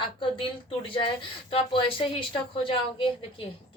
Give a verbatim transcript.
आपका दिल टूट जाए तो आप ऐसे ही स्टक हो जाओगे। देखिए